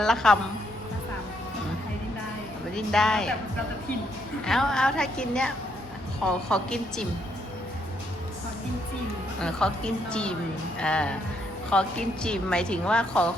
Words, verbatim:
ละคำสามใครดิ้นได้ดิ้นได้เราจะพินเอาเอาถ้ากินเนี้ยขอขอกินจิมขอกินจิมเออขอกินจิมอ่าขอกินจิมหมายถึงว่าขอ